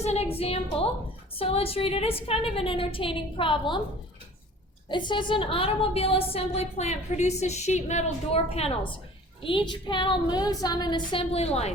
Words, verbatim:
An example, so let's read it. It's kind of an entertaining problem. It says an automobile assembly plant produces sheet metal door panels. Each panel moves on an assembly line.